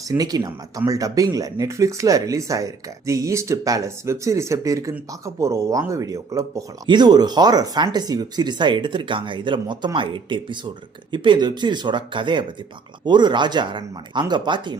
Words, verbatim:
இன்னைக்கு நம்ம தமிழ் டப்பிங்ல நெட்ஃபிளிக்ஸ்ல ரிலீஸ் ஆயிருக்க தி ஈஸ்ட் பேலஸ் வெப் சீரிஸ் எப்படி இருக்குன்னு பார்க்க போறோம். வாங்க வீடியோக்குள்ள போகலாம். இது ஒரு ஹாரர் ஃபேண்டசி வெப் சீரிஸா எடுத்திருக்காங்க. இதுல மொத்தமா எட்டு எபிசோட் இருக்கு. இப்போ இந்த வெப் சீரிஸோட கதையை பத்தி பார்க்கலாம். ஒரு ராஜா அரண்மனை. அங்க பாத்தீங்கன்னா